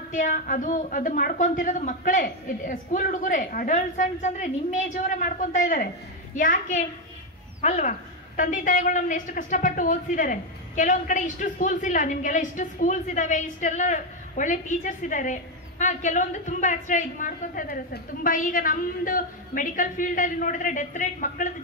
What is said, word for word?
ಅದು ಅದು ಮಾಡ್ಕೊಂತಿರೋದು ಮಕ್ಕಳೇ, ಸ್ಕೂಲ್ ಹುಡುಗರೇ, ಅಡಲ್ಟ್ಸ್ ಅಂದ್ರೆ ನಿಮ್ಮ ಏಜ್ ಅವರೇ ಮಾಡ್ಕೊತಾ ಇದ್ದಾರೆ. ಯಾಕೆ ಅಲ್ವಾ? ತಂದೆ ತಾಯಿಗಳು ನಮ್ಮನ್ನ ಎಷ್ಟು ಕಷ್ಟಪಟ್ಟು ಓದಿಸಿದ್ದಾರೆ. ಕೆಲವೊಂದು ಕಡೆ ಇಷ್ಟು ಸ್ಕೂಲ್ಸ್ ಇಲ್ಲ, ನಿಮಗೆಲ್ಲ ಇಷ್ಟು ಸ್ಕೂಲ್ಸ್ ಇದ್ದಾವೆ, ಇಷ್ಟೆಲ್ಲ ಒಳ್ಳೆ ಟೀಚರ್ಸ್ ಇದ್ದಾರೆ. ಹಾಂ, ಕೆಲವೊಂದು ತುಂಬ ಎಕ್ಸ್ಟ್ರಾ ಇದು ಮಾಡ್ಕೊತಾ ಇದ್ದಾರೆ ಸರ್. ತುಂಬ ಈಗ ನಮ್ಮದು ಮೆಡಿಕಲ್ ಫೀಲ್ಡಲ್ಲಿ ನೋಡಿದ್ರೆ ಡೆತ್ ರೇಟ್ ಮಕ್ಕಳದ್ದು